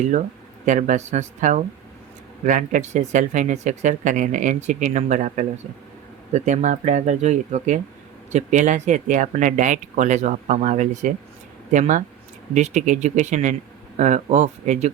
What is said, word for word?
જિલ્લો, ત્યારબાદ સંસ્થાઓ, ગ્રાન્ટેડ છે સેલ્ફ ફાઇનાન્સ એક સરકારી અને એનસીટી નંબર આપેલો છે. તો તેમાં આપણે આગળ જોઈએ તો કે જે પહેલાં છે તે આપણને ડાયટ કોલેજો આપવામાં આવેલી છે. તેમાં district education end of edu